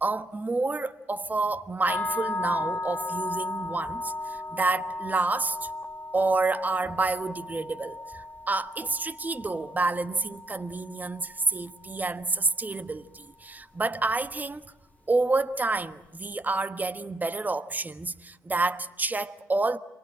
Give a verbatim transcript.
um, more of a mindful now of using ones that last or are biodegradable. Uh, it's tricky though, balancing convenience, safety, and sustainability. But I think over time we are getting better options that check all.